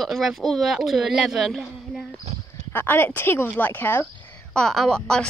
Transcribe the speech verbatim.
Rev all the way up to eleven. And it tiggles like hell. Alright, I'll, I'll